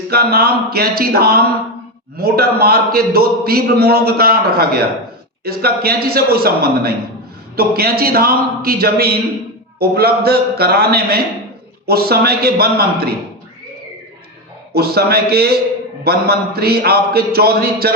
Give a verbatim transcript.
इसका नाम कैंची धाम मोटर मार्ग के दो तीव्र मोड़ों के कारण रखा गया। इसका कैंची से कोई संबंध नहीं। तो कैंची धाम की जमीन उपलब्ध कराने में उस समय के वन मंत्री उस समय के वन मंत्री आपके चौधरी